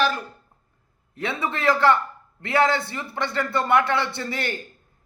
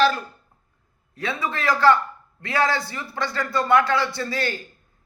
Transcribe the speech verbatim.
ఎందుకు ఈ యొక్క బీఆర్ఎస్ యూత్ ప్రెసిడెంట్తో మాట్లాడొచ్చింది?